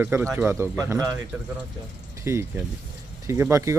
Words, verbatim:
ਘਰੋਂ ਚਵਾ ਦੋਗੇ, ਹੈ ਨਾ? ਲੀਟਰ ਘਰੋਂ ਚਵਾ। ਠੀਕ ਹੈ ਜੀ, ਠੀਕ ਹੈ। ਬਾਕੀ